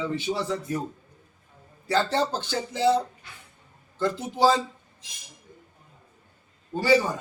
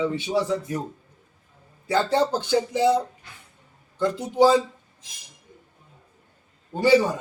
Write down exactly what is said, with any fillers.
विश्वासात घेऊ, त्या त्या पक्षातल्या कर्तृत्वान उमेदवार